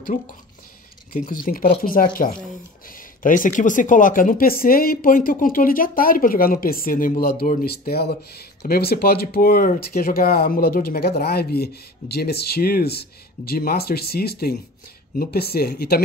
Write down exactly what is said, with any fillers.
truco, que inclusive tem que parafusar aqui, ó. Então esse aqui você coloca no P C e põe teu controle de Atari para jogar no P C, no emulador, no Stella. Também você pode pôr, se quer jogar emulador de Mega Drive, de M S X, de Master System no P C. E também